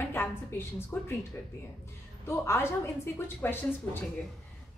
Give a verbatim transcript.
Cancer patients को treat करती हैं। तो आज हम इनसे कुछ क्वेश्चंस पूछेंगे।